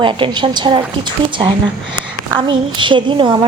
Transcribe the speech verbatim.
Attention ছাড়া আর কিছুই চায় না। আমি সেদিনও আমার